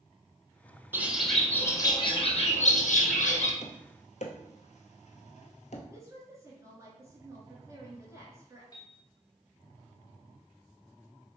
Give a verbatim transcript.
This was the signal like the signal for clearing the decks for